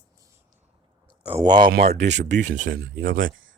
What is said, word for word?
a Walmart distribution center. You know what I'm saying?